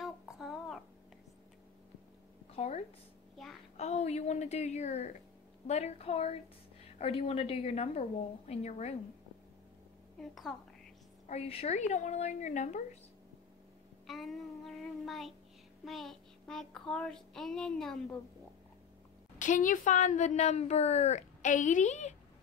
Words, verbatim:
Oh, cards. Cards? Yeah. Oh, you want to do your letter cards? Or do you want to do your number wall in your room? And cards. Are you sure you don't want to learn your numbers? And learn my my my cards in the number wall. Can you find the number eighty?